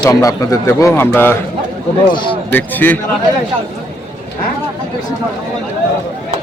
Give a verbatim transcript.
তো আমরা আপনাদের দেব, আমরা দেখছি।